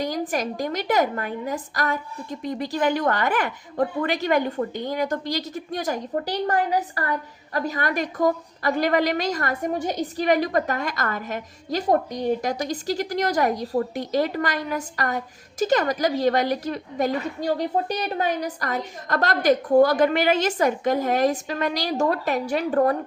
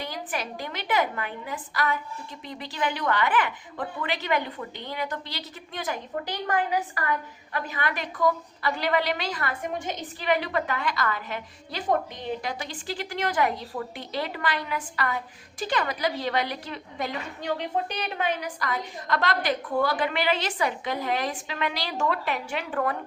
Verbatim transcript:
Fourteen centimetre minus are, क्योंकि P B की value are है और पूरे की वैल्यू फोर्टीन है, तो पी ए की कितनी हो जाएगी फोर्टीन माइनस आर। अब यहाँ देखो अगले वाले में यहाँ से मुझे इसकी वैल्यू पता है आर है, ये फोर्टी एट है, तो इसकी कितनी हो जाएगी फोर्टी एट माइनस आर। ठीक है, मतलब ये वाले की वैल्यू कितनी हो गई फोर्टी एट माइनस आर। अब आप देखो अगर मेरा ये सर्कल है, इस पर मैंने दो टेंजेंट ड्रॉन